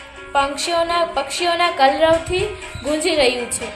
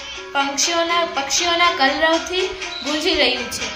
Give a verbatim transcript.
પક્ષીઓના પક્ષીઓના કલરવથી ગુંજી રહ્યું છે.